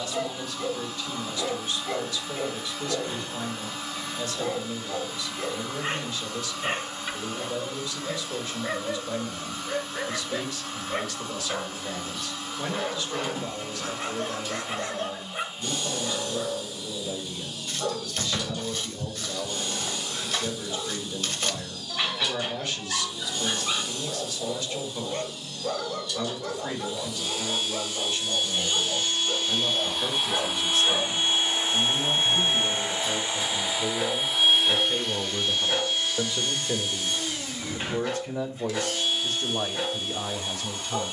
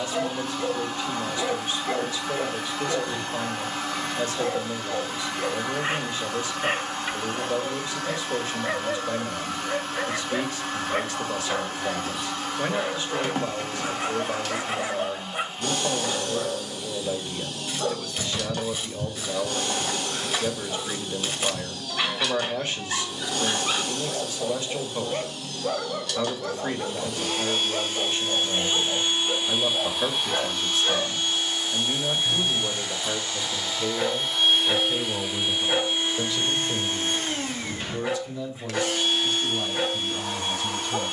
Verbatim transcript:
Someone looks for great tea masters, for its fate exquisite refinement, as have been their lives. Never again shall this cup, delivered by the lips of misfortune, be used by man. It speaks and breaks the bustle of madness. Why not destroy the flowers of four violet and garden? New poems of the world idea. It was the shadow of the all-devouring. The shepherds breathed in the fire. From our ashes springs the phoenix of celestial hope. Out of the freedom comes a higher realization of man. I left the heart becomes strong, and knew not truly whether the heart had been payroll or payroll were the heart. Terms of infinity, words cannot voice this delight, and the eye has no tongue.